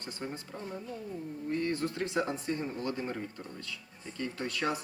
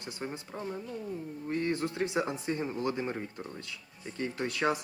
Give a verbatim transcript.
своїми справами, ну і зустрівся Ансігін Володимир Вікторович, який в той час